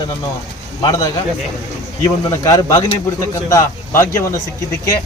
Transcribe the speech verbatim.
ನಾನು ಮಾಡಿದಾಗ ಈ ಒಂದು ನನ್ನ ಕಾರ್ಯ ಭಾಗವಹಿಸಿರ್ತಕ್ಕಂಥ ಭಾಗ್ಯವನ್ನು ಸಿಕ್ಕಿದ್ದಕ್ಕೆ